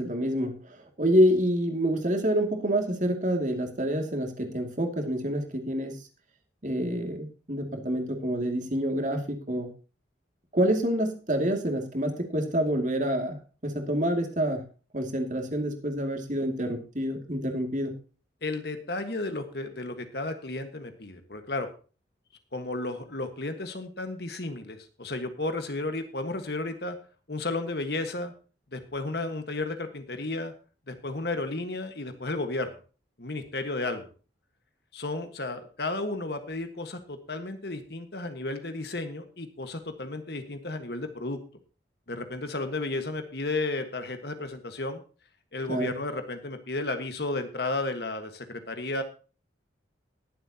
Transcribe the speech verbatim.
Lo mismo. Oye, y me gustaría saber un poco más acerca de las tareas en las que te enfocas. Mencionas que tienes eh, un departamento como de diseño gráfico. ¿Cuáles son las tareas en las que más te cuesta volver a, pues, a tomar esta concentración después de haber sido interrumpido, interrumpido? El detalle de lo que, de lo que cada cliente me pide, porque claro, como los, los clientes son tan disímiles, o sea, yo puedo recibir ahorita, podemos recibir ahorita un salón de belleza, después una- un taller de carpintería, después una aerolínea y después el gobierno, un ministerio de algo. Son, o sea, cada uno va a pedir cosas totalmente distintas a nivel de diseño y cosas totalmente distintas a nivel de producto. De repente el salón de belleza me pide tarjetas de presentación, el Claro, gobierno de repente me pide el aviso de entrada de la de secretaría